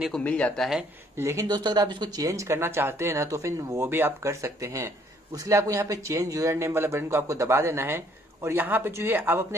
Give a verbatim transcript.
को मिल जाता है। लेकिन दोस्तों अगर आप इसको चेंज करना चाहते हैं ना तो फिर वो भी आप कर सकते हैं। उसके लिए आपको यहाँ पे चेंज यूजर नेम वाला बटन को आपको दबा देना है और यहाँ पे जो है आप अपने